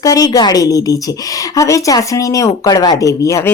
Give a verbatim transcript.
કરી ગાળી લીધી છે. હવે ચાસણીને ઉકળવા દેવી. હવે